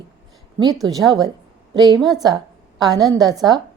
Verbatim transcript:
मी तुझ्यावर प्रेमाचा, आनंदाचा